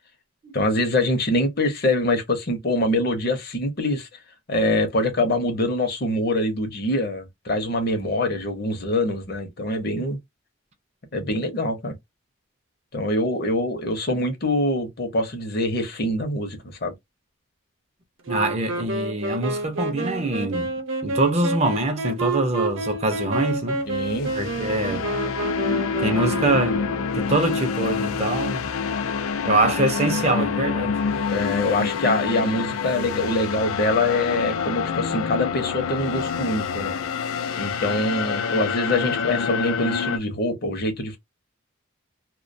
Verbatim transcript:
Então, às vezes, a gente nem percebe, mas, tipo assim, pô, uma melodia simples é, pode acabar mudando o nosso humor ali do dia, traz uma memória de alguns anos, né? Então, é bem, é bem legal, cara. Então, eu, eu, eu sou muito, pô, posso dizer, refém da música, sabe? Ah, e, e a música combina em, em todos os momentos, em todas as ocasiões, né? Sim, Porque tem música de todo tipo hoje, então eu acho essencial, de verdade. é, eu acho que a, e a música, é legal- o legal dela é como, tipo assim, cada pessoa tem um gosto único, né? Então, pô, às vezes a gente conhece alguém pelo estilo de roupa, o jeito de